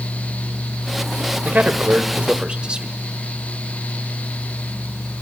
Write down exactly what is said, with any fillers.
The caterpillar will go first to speak.